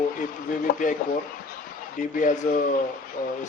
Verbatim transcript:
V V P I core, D B as a uh,